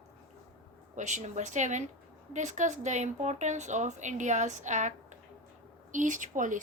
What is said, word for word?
Question number seven. Discuss the importance of India's Act East policy.